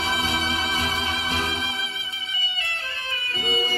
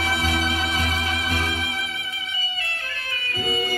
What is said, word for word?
(no speech)